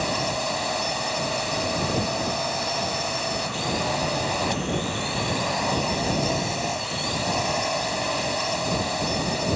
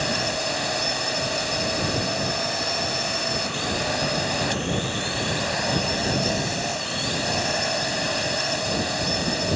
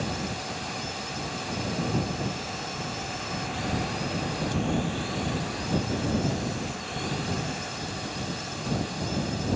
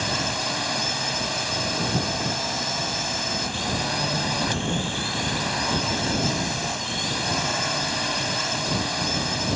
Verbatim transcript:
(no speech)